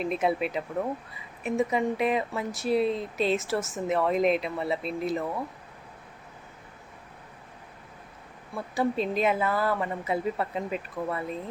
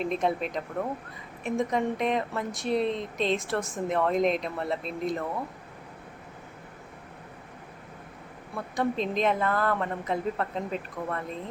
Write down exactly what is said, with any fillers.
పిండి కలిపేటప్పుడు, ఎందుకంటే మంచి టేస్ట్ వస్తుంది ఆయిల్ వేయటం వల్ల పిండిలో. మొత్తం పిండి అలా మనం కలిపి పక్కన పెట్టుకోవాలి.